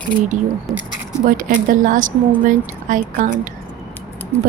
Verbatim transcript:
video, but at the last moment I can't.